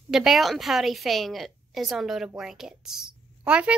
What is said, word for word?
The belt and pouty thing is under the blankets. Well, I think